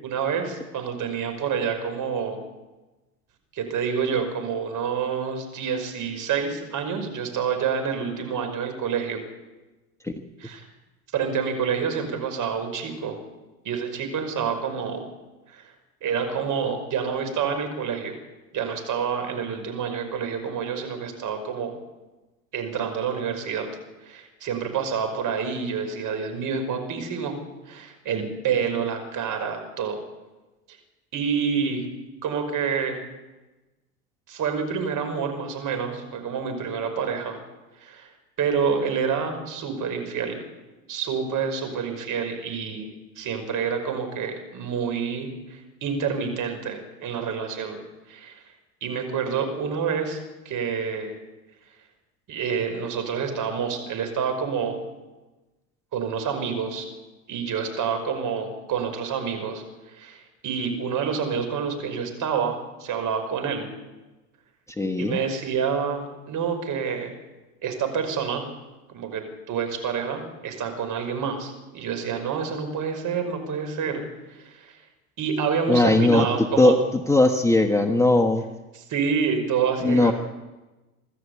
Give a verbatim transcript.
Una vez, cuando tenía por allá como, ¿qué te digo yo? Como unos dieciséis años, yo estaba ya en el último año del colegio. Sí. Frente a mi colegio siempre pasaba un chico y ese chico estaba como, era como, ya no estaba en el colegio, ya no estaba en el último año de colegio como yo, sino que estaba como entrando a la universidad. Siempre pasaba por ahí y yo decía, Dios mío, es guapísimo. El pelo, la cara, todo. Y como que fue mi primer amor, más o menos, fue como mi primera pareja, pero él era súper infiel, súper, súper infiel y siempre era como que muy intermitente en la relación. Y me acuerdo una vez que eh, nosotros estábamos, él estaba como con unos amigos y yo estaba como con otros amigos y uno de los amigos con los que yo estaba se hablaba con él y me Sí. decía, no, que esta persona, como que tu expareja, está con alguien más. Y yo decía, no, eso no puede ser, no puede ser. Y habíamos Ay, no, terminado tú, to- tú como, toda ciega, no, sí, todo a no. ciegas.